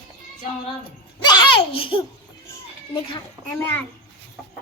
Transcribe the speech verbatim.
चावरा देखा एमे आ